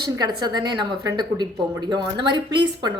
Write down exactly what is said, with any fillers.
கிடைச்சா தானே நம்ம ஃப்ரெண்டை கூட்டிகிட்டு போக முடியும். அந்த மாதிரி ப்ளீஸ் பண்ணுவாங்க.